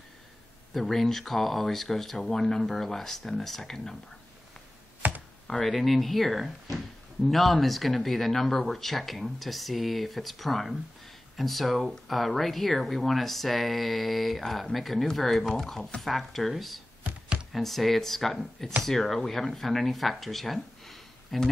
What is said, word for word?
the range call always goes to one number less than the second number. All right, and in here, num is going to be the number we're checking to see if it's prime. And so uh, right here, we want to say, uh, make a new variable called factors and say it's got, it's zero. We haven't found any factors yet.